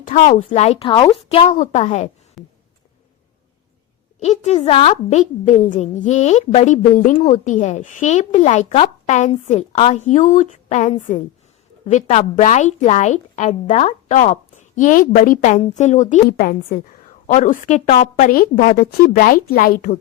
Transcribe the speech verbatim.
House, light house क्या होता है? It is a big building, ये एक बड़ी बिल्डिंग होती है। Shaped like a pencil, a huge pencil with a bright light at the top, ये एक बड़ी पेंसिल होती है, पेंसिल और उसके टॉप पर एक बहुत अच्छी ब्राइट लाइट होती है।